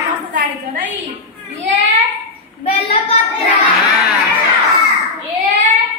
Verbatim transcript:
कस्तो जानेछ नै ए बेलपत्र ए